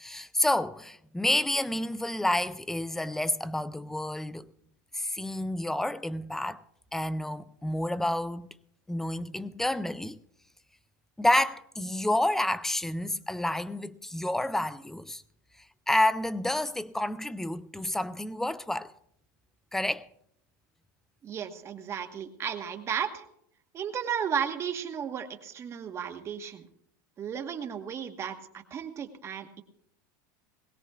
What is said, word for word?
So, maybe a meaningful life is uh, less about the world seeing your impact and uh, more about knowing internally that your actions align with your values and thus they contribute to something worthwhile. Correct? Yes, exactly. I like that. Internal validation over external validation. Living in a way that's authentic and